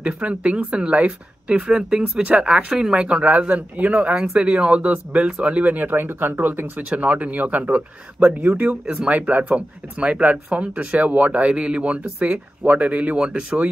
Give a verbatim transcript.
different things in life, different things which are actually in my control, rather than, you know, anxiety and all those builds only when you're trying to control things which are not in your control. But YouTube is my platform. It's my platform to share what I really want to say, what I really want to show you.